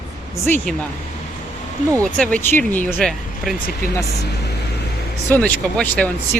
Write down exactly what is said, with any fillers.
Зигіна. Ну, це вечірній вже, в принципі, у нас сонечко, бачите, он сіло.